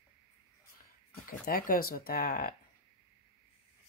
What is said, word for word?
Okay, that goes with that.